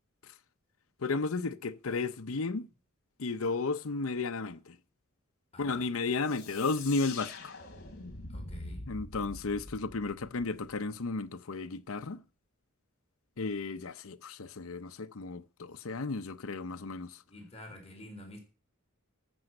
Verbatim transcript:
Podríamos decir que tres bien y dos medianamente. Bueno, ni Ajá. medianamente, dos nivel básico. Ok. Entonces, pues lo primero que aprendí a tocar en su momento fue guitarra. Eh, ya sé, pues hace, no sé, como doce años yo creo, más o menos. Guitarra, qué lindo. A mí